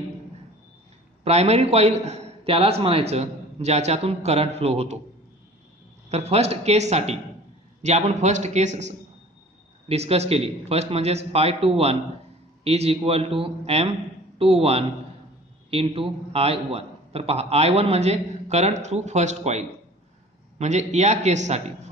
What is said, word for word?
Primary coil त्यालाच म्हणायचं ज्याच्यातून करंट फ्लो होतो. तर फर्स्ट केससाठी जे आपण फर्स्ट केस डिस्कस केली, फर्स्ट म्हणजेच five to one is equal to M to one into I one. तर पहा आय वन म्हणजे करंट थ्रू फर्स्ट कॉईल, म्हणजे या केससाठी